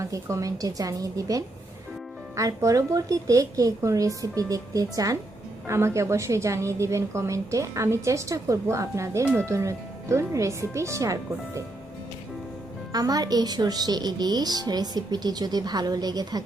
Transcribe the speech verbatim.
আমাকে কমেন্টে জানিয়ে দিবেন। আর পরবর্তীতে কে কোন রেসিপি দেখতে চান আমাকে অবশ্যই জানিয়ে দিবেন কমেন্টে। আমি চেষ্টা করব আপনাদের নতুন নতুন রেসিপি শেয়ার করতে। আমার এই সরষে ইলিশ রেসিপিটি যদি ভালো লেগে থাকে